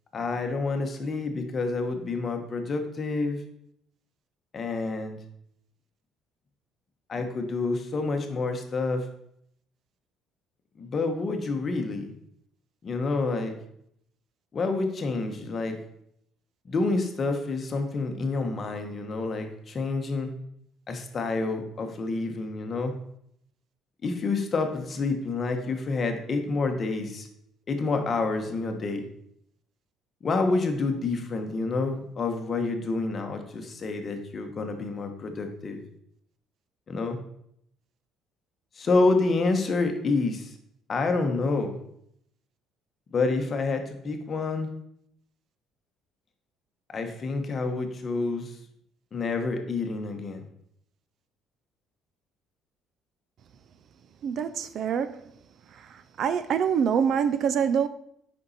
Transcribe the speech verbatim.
I don't want to sleep because I would be more productive and I could do so much more stuff. But would you really? You know, like, what would change? Like, doing stuff is something in your mind, you know, like changing a style of living, you know. If you stop sleeping, like if you had eight more days, eight more hours in your day, what would you do different, you know, of what you're doing now to say that you're gonna be more productive, you know? So the answer is I don't know, but if I had to pick one, I think I would choose never eating again. That's fair. I, I don't know mine because I don't.